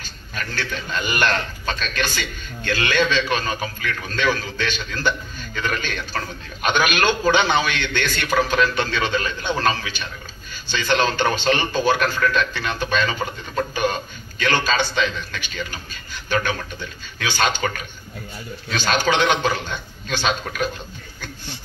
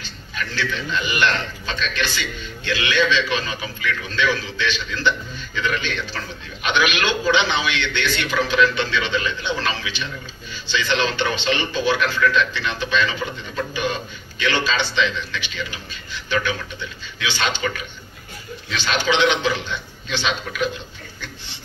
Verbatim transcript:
ಖಂಡಿತ ಇಲ್ಲ, ಎಲ್ಲ ಪಕ್ಕ ಗೆಲ್ಸಿ ಗೆಲ್ಲೇಬೇಕು ಅನ್ನೋ ಕಂಪ್ಲೀಟ್ ಒಂದೇ ಒಂದು ಉದ್ದೇಶದಿಂದ ಇದರಲ್ಲಿ ಎತ್ಕೊಂಡು ಬಂದೀವಿ. ಅದರಲ್ಲೂ ಕೂಡ ನಾವು ಈ ದೇಸಿ ಪರಂಪರೆ ಅಂತಂದಿರೋದೆಲ್ಲ ಇದಿಲ್ಲ, ಅವು ನಮ್ಮ ವಿಚಾರಗಳು. ಸೊ ಈ ಸಲ ಒಂಥರ ಸ್ವಲ್ಪ ಓವರ್ ಕಾನ್ಫಿಡೆಂಟ್ ಆಗ್ತೀನಿ ಅಂತ ಭಯನೂ ಪಡ್ತಿದ್ದೆ. ಬಟ್ ಗೆಲುವು ಕಾಣಿಸ್ತಾ ಇದೆ ನೆಕ್ಸ್ಟ್ ಇಯರ್ ನಮಗೆ ದೊಡ್ಡ ಮಟ್ಟದಲ್ಲಿ. ನೀವು ಸಾಥ್ ಕೊಟ್ರೆ, ನೀವು ಸಾಥ್ ಕೊಡೋದಿರೋದು ಬರಲ್ಲ, ನೀವು ಸಾಥ್ ಕೊಟ್ರೆ ಬರುತ್ತೆ.